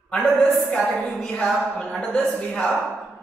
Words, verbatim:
Under this category we have, I mean, under this we have